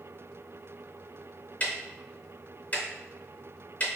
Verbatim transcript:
(no speech)